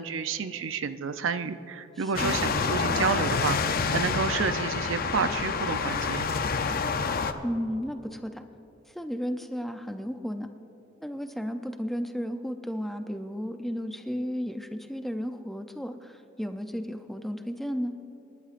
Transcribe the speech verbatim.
据兴趣选择参与。如果说想促进交流的话，还能够设计这些跨区互动环节。嗯，那不错的。像你专区啊，很灵活呢。那如果想让不同专区人互动啊，比如运动区、饮食区的人合作，有没有具体活动推荐呢？